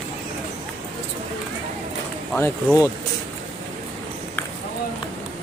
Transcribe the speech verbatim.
অনেক রোদ।